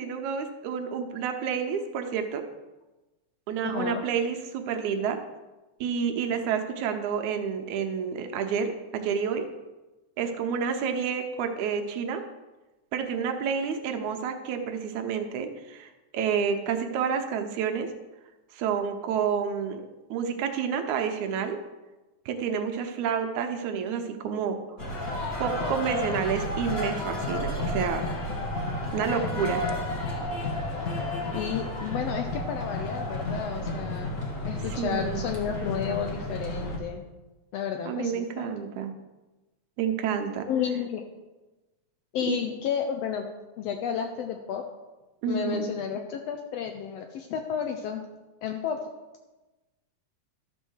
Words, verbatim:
Tiene un, un, una playlist, por cierto, una, oh. una playlist súper linda y, y la estaba escuchando en, en ayer, ayer y hoy. Es como una serie eh, china, pero tiene una playlist hermosa que precisamente eh, casi todas las canciones son con música china tradicional, que tiene muchas flautas y sonidos así como pop convencionales y me fascina, o sea, una locura. Y bueno, es que para variar, ¿verdad? O sea, escuchar sí. sonidos nuevos, diferentes, la verdad. A mí me encanta, me encanta. Y, y que, bueno, ya que hablaste de pop, uh-huh. ¿me mencionarías tus top tres de artistas favoritos en pop?